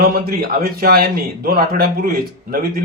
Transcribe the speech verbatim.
गृहमंत्री अमित शहा यांनी दोन आठवड्यांपूर्वीच नवी दिल्ली